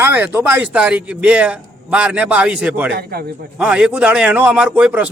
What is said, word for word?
આવે તો બાવીસ તારીખ બે બાર ને બાવીસે પડે. હા, એક ઉદાહરણ એનો અમારો કોઈ પ્રશ્ન